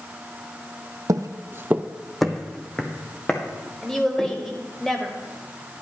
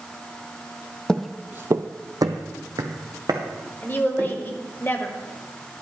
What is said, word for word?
And you a lady, never.